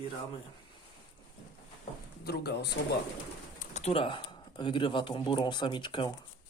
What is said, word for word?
Zbieramy. Druga osoba, która wygrywa tą burą samiczkę,